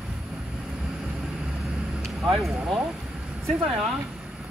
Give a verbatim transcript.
拍我咯！现在啊！